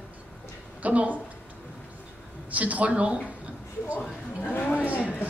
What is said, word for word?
Comment? C'est trop long?